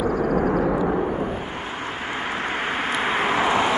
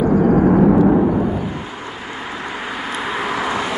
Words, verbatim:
(no speech)